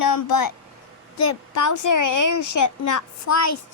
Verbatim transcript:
them, but the Bowser airship not fly